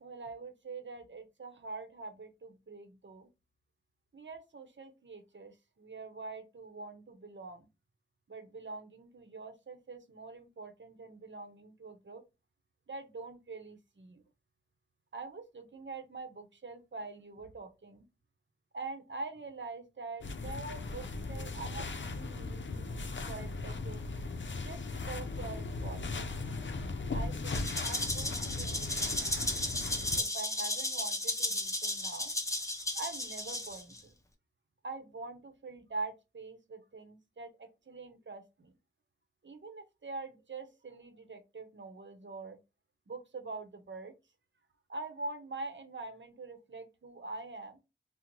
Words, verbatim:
Well, I would say that it's a hard habit to break though. We are social creatures. We are wired to want to belong. But belonging to yourself is more important than belonging to a group that don't really see you. I was looking at my bookshelf while you were talking, and I realized that there are books that I have been reading for decades just for pure spot. I think I'm going to reread them. If I haven't wanted to read them now, I'm never going to. I want to fill that space with things that actually interest me, even if they are just silly detective novels or books about the birds. I want my environment to reflect who I am,